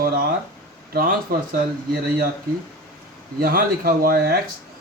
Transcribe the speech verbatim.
और are transversal ये रही आपकी, यहाँ लिखा हुआ है एक्स